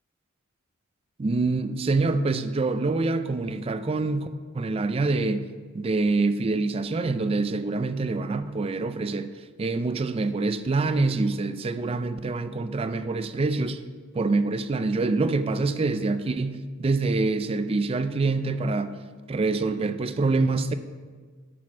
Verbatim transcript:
Mm, señor, pues yo lo voy a comunicar con, con el área de, de fidelización, en donde seguramente le van a poder ofrecer eh, muchos mejores planes y usted seguramente va a encontrar mejores precios por mejores planes. Yo, lo que pasa es que desde aquí, desde servicio al cliente para resolver pues problemas